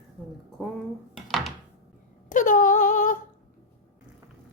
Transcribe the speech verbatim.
넣고, 타다!